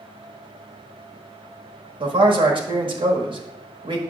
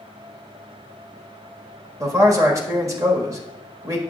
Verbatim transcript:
As far as our experience goes, we